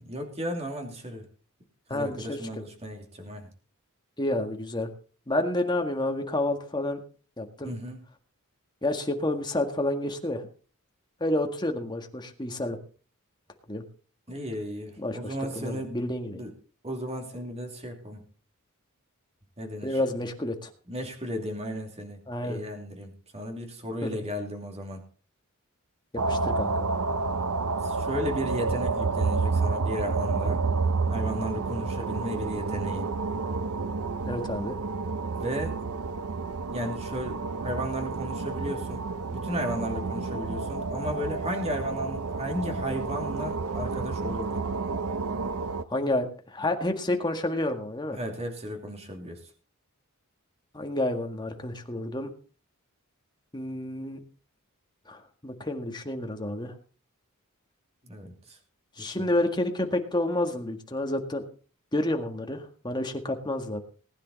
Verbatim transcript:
Yok ya, normal dışarı. Kız Ha, dışarı arkadaşımla çıkıp. buluşmaya gideceğim aynen. İyi abi, güzel. Ben de ne yapayım abi, kahvaltı falan Hı yaptım. hı. Gerçi yapalı bir saat falan geçti de. Öyle oturuyordum boş boş bilgisayarla takılıyorum. İyi iyi. Boş O boş zaman takılıyorum seni bildiğin gibi. o zaman seni biraz şey yapalım. Ne Biraz denir? meşgul et. Meşgul edeyim aynen seni. Aynen. Eğlendireyim. Sana bir soruyla geldim o zaman. Yapıştır kankam. Şöyle bir yetenek yüklenecek sana bir anda. Hayvanlarla konuşabilme bir yeteneği. Evet abi. Ve yani şöyle hayvanlarla konuşabiliyorsun. Bütün hayvanlarla konuşabiliyorsun. Ama böyle hangi hayvanla hangi hayvanla arkadaş olurdun? Hangi her, hepsiyle konuşabiliyorum ama değil mi? Evet, hepsiyle konuşabiliyorsun. Hangi hayvanla arkadaş olurdum? Hmm, bakayım bir düşüneyim biraz abi. Evet. Şimdi Düşün. böyle kedi köpek de olmazdım büyük ihtimal. Zaten görüyorum onları. Bana bir şey katmazlar.